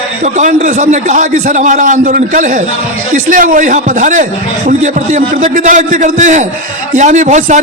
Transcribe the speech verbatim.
तो कमांडर साहब ने कहा कि सर हमारा आंदोलन कल है, इसलिए वो यहाँ पधारे, उनके प्रति हम कृतज्ञता व्यक्त करते हैं। यहाँ भी बहुत सारे